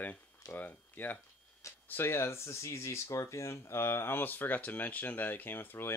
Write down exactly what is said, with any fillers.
But yeah. So yeah, this is C Z Scorpion. Uh, I almost forgot to mention that it came with really